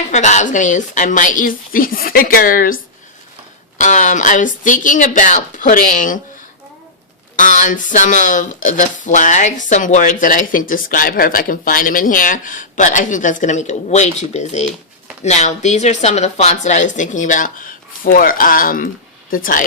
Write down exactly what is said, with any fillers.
I forgot I was going to use, I might use these stickers. Um, I was thinking about putting on some of the flags some words that I think describe her, if I can find them in here. But I think that's going to make it way too busy. Now, these are some of the fonts that I was thinking about for um, the title.